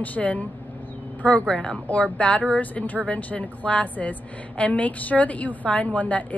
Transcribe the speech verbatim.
intervention program or batterers intervention classes, and make sure that you find one that